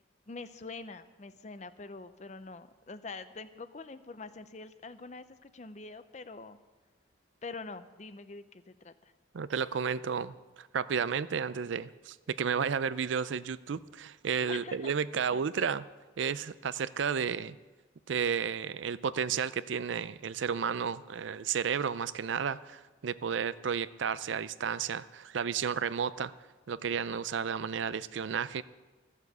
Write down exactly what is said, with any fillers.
Me suena, me suena, pero, pero no. O sea, tengo como la información. Sí, el- alguna vez escuché un video, pero, pero no. Dime de qué se trata. Bueno, te lo comento rápidamente antes de, de que me vaya a ver videos de YouTube. El, el M K Ultra es acerca de, de el potencial que tiene el ser humano, eh, el cerebro más que nada, de poder proyectarse a distancia, la visión remota. Lo querían usar de manera de espionaje